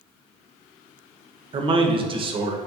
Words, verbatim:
Her mind is disordered.